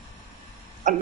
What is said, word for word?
(no speech)